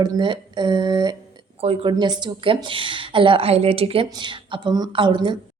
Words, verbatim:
അവിടുന്ന് കോഴിക്കോട് നെസ്റ്റൊക്കെ അല്ല ഹൈലൈറ്റൊക്കെ. അപ്പം അവിടുന്ന്